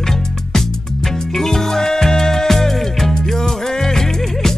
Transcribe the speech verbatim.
(no speech)